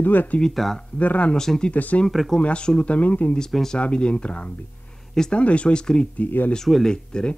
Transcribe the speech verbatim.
Le due attività verranno sentite sempre come assolutamente indispensabili entrambi, e stando ai suoi scritti e alle sue lettere